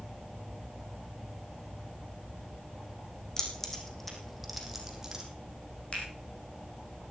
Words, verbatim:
(no speech)